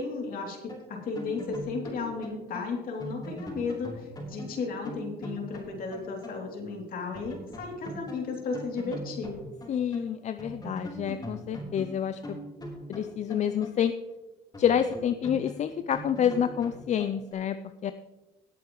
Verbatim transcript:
eu acho que a tendência é sempre aumentar, então não tenha medo de tirar um tempinho para cuidar da tua saúde mental e sair com as amigas para se divertir. Sim, é verdade, é com certeza. Eu acho que eu preciso mesmo sem tirar esse tempinho e sem ficar com peso na consciência, né? Porque